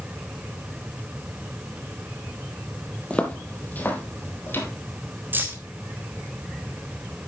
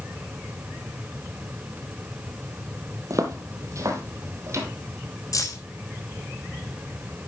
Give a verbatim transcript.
(no speech)